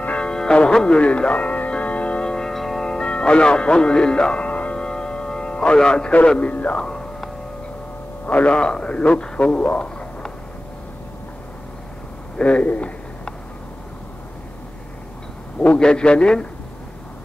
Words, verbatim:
الحمد لله على فضل الله، على كرم الله، على لطف الله. Ee, bu gecenin